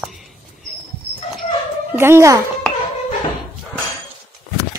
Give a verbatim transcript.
Ganga